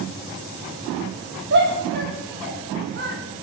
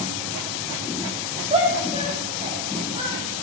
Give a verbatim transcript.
(no speech)